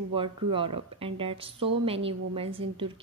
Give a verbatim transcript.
work Europe, and that so many women in Turkey